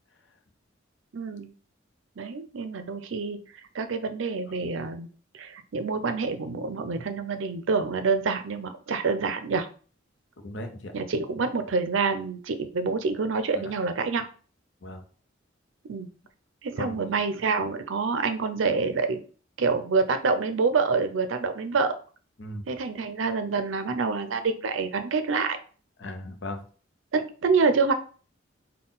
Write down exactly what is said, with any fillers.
Ừm. Đấy, nên là đôi khi các cái vấn đề về, ờ, những mối quan hệ của mỗi mọi người thân trong gia đình tưởng là đơn giản nhưng mà cũng chả đơn giản nhỉ? Đúng đấy, chị ạ. Nhà chị cũng mất một thời gian, chị với bố chị cứ nói chuyện với nhau là cãi nhau. Vâng. Ừm. Thế xong rồi may sao lại có anh con rể lại, kiểu, vừa tác động đến bố vợ lại vừa tác động đến vợ. Ừm. Thế thành thành ra dần dần là bắt đầu là gia đình lại gắn kết lại. À, vâng. Tất tất nhiên là chưa hoàn